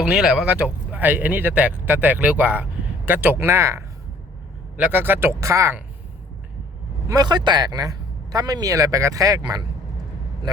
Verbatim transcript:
ตรงนี้แหละว่ากระจกไอ้ไอ้นี่จะแตกจะแตกเร็วกว่ากระจกหน้าแล้วก็กระจกข้างไม่ค่อยแตกนะถ้าไม่มีอะไรไปกระแทกมัน